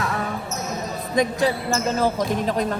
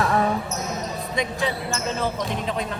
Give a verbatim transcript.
Nag-chat na gano'n ako, tinignan ko yung mga